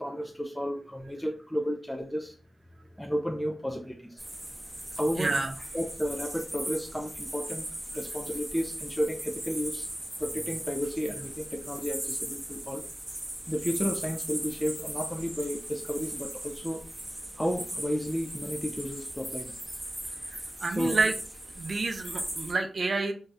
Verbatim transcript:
promise to solve uh, major global challenges and open new possibilities. However, Yeah. with uh, rapid progress come important responsibilities, ensuring ethical use, protecting privacy, and making technology accessible to all. The future of science will be shaped not only by discoveries but also how wisely humanity chooses to apply them. I mean, So, like these, like A I.